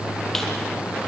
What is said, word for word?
(no speech)